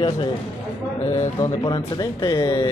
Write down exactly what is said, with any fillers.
Eh, donde por antecedente